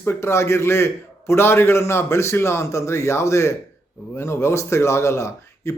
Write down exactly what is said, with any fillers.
Inspector ಆಗಿರಲಿ ಪುಡಾರಿಗಳನ್ನು ಬೆಳೆಸಿಲ್ಲ ಅಂತಂದರೆ ಯಾವುದೇ ಏನೋ ವ್ಯವಸ್ಥೆಗಳಾಗಲ್ಲ. ಈ